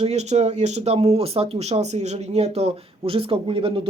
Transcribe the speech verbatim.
jeszcze, jeszcze dam mu ostatnią szansę, jeżeli nie, to łożyska ogólnie będą do